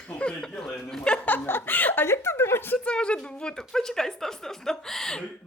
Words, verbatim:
А як ти думаєш, що це може бути? Почекай, стоп, стоп, стоп.